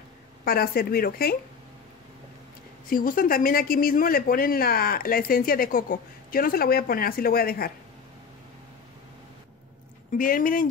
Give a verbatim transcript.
para servir, ¿ok? Si gustan también aquí mismo le ponen la, la esencia de coco. Yo no se la voy a poner, así lo voy a dejar. Bien, miren.